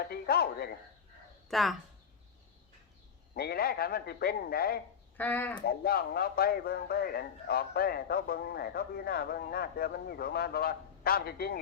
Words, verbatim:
ทีเข้าเลยจ้านี่แหละขันมันสิเป็นไหนค่ะแต่ย่องเราไปเบิ้งไปออกไปให้เขาเบิ้งให้เขาพี่หน้าเบิ้งหน้าเสือมันมีโสมานเพราะว่าตามจริง